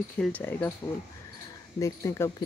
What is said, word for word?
खिल जाएगा फूल। देखते हैं कब